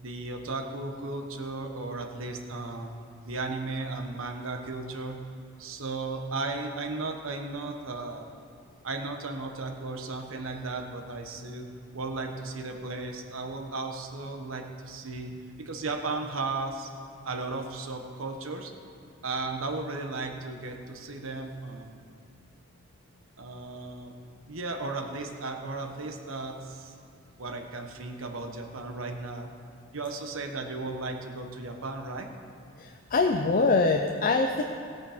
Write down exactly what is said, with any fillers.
the otaku culture, or at least uh, the anime and manga culture. So I I'm not I'm not uh, I'm not an otaku or something like that, but I still would like to see the place. I would also like to see, because Japan has a lot of subcultures, and I would really like to get to see them. Uh, uh, yeah, or at least uh, or at least that's what I can think about Japan right now. You also said that you would like to go to Japan, right? I would. I think